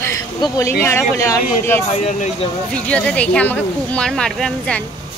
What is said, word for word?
ওকে বলিনি, ওরা বলে আর ভিডিওতে দেখে আমাকে খুব মার মারবে আমি জানি।